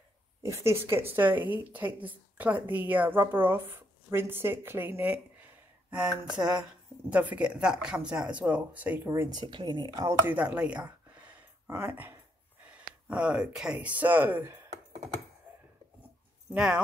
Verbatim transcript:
If this gets dirty, take the, the uh, rubber off, rinse it, clean it, and uh, don't forget that comes out as well, so you can rinse it, clean it. I'll do that later. Right. Okay, so now